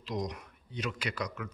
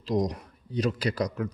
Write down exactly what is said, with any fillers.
또 이렇게 깎을